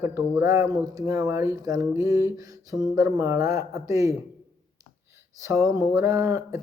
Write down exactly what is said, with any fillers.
ਕਟੋਰਾ, ਮੋਤੀਆਂ ਵਾਲੀ ਕਲਗੀ, ਸੁੰਦਰ ਮਾਲਾ ਅਤੇ ਸੌ ਮੋਹਰਾਂ